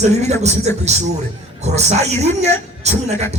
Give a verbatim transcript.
Bibiliya gusubize ku ishure Kolosayi rimwe cumi na gatatu.